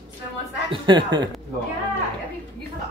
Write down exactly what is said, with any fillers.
So then what's that about? Yeah, I mean, you said